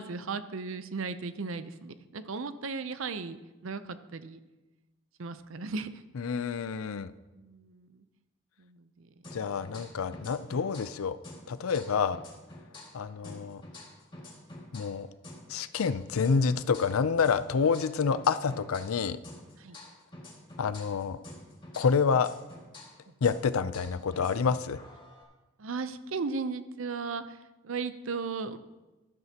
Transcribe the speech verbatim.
ず把握しないといけないですね。なんか思ったより範囲長かったりしますからね。うーん。じゃあなんかなどうでしょう。例えばあのもう試験前日とかなんなら当日の朝とかにあのこれはやってたみたいなことあります？ああ、試験前日は割と